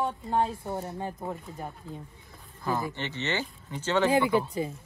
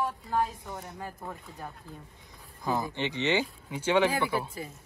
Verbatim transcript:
बहुत नाइस हो रहा है। मैं तोड़ के जाती हूँ। हाँ, एक ये नीचे वाला भी कच्चे हैं।